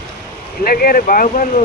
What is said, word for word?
ఇలాగే బాగుపడు.